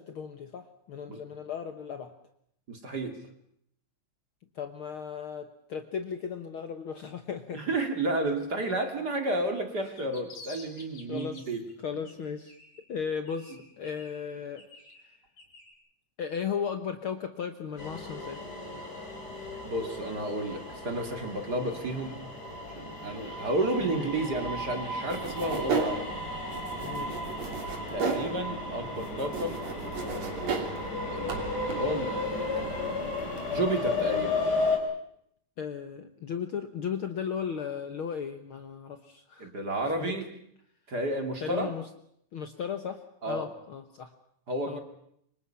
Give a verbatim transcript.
بومدي صح؟ من ال- من الأقرب للأبعد. مستحيل. طب ما ترتب لي كده من الأقرب للأبعد. لا ده مستحيل، هات لنا حاجه اقول لك فيها اختيارات، تسال لي مين خلاص مين تاني. خلاص ماشي. إيه بص إيه, ايه هو أكبر كوكب طيب في المجموعة الشمسية؟ بص انا هقول لك، استنى بس عشان بتلخبط فيهم، انا هقوله بالانجليزي، انا مش عارف مش عارف اسمها والله. تقريبا اكبر كوكب هو جوبيتر تقريبا. إيه جوبيتر جوبيتر ده اللي هو اللي هو ايه ما اعرفش. بالعربي تقريبا تقريبا المشتري. مش- مشتري صح؟ اه اه اه صح. هو اه